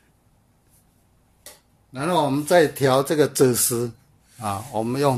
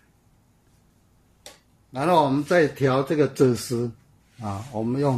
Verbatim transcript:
然后我们再调这个赭丝啊，我们用